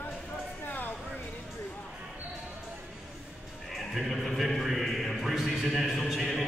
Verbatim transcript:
And picking up the victory, preseason national champion.